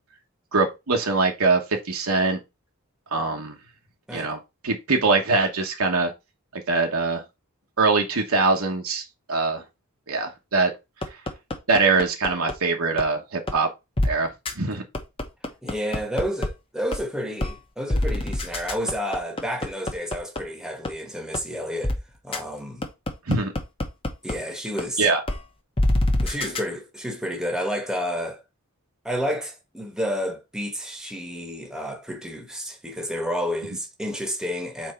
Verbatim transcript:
grew up listening to like uh, fifty Cent, um, you know, pe- people like that, just kind of like that uh, early two thousands. Uh, yeah, that that era is kind of my favorite uh, hip hop era. Yeah, that was a, that was a pretty that was a pretty decent era. I was uh, back in those days. I was pretty heavily into Missy Elliott. Um, yeah, she was. Yeah, she was pretty. She was pretty good. I liked. Uh, I liked the beats she uh, produced because they were always interesting and